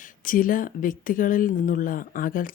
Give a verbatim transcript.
ചില വ്യക്തികളിൽ നിന്നുള്ള അകൽച്ച